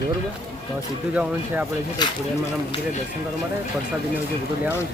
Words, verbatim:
બરોબર તો સીધું જવાનું છે આપણે છે તો ખોડિયાર માના મંદિરે દર્શન કરવા માટે પ્રસાદીને જે બધું લેવાનું છે